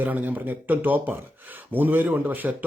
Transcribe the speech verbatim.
പേരാണ് ഞാൻ പറഞ്ഞ ഏറ്റവും ടോപ്പാണ്. മൂന്ന് പേരും ഉണ്ട്, പക്ഷേ ഏറ്റവും